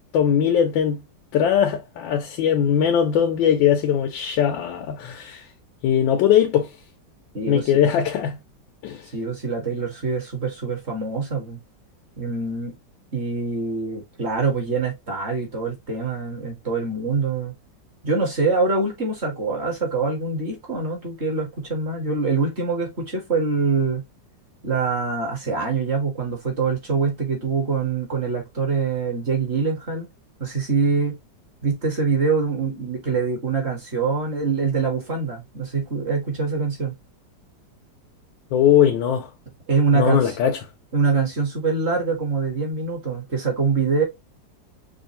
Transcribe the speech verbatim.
dos miles de entradas así en menos de un día y quedé así como ya. Y no pude ir, pues. Y Me pues quedé sí, acá. sí, pues sí, la Taylor Swift es súper, súper famosa, pues. Mm, Y, claro, pues llena estadio y todo el tema en, en todo el mundo. Yo no sé, ahora último sacó, ¿ha sacado algún disco, no? ¿Tú que lo escuchas más? Yo el último que escuché fue el, la, hace años ya, pues cuando fue todo el show este que tuvo con, con el actor el Jake Gyllenhaal. No sé si viste ese video de un- de que le dedicó una canción, el, el de la bufanda. No sé si escu- has escuchado esa canción. Uy, no. Es una No, no la canción, cacho. una canción súper larga, como de diez minutos, que sacó un video